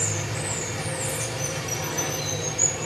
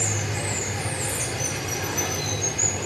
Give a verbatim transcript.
(no speech)